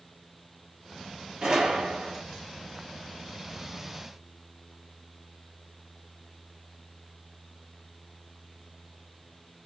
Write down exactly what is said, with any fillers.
(no speech)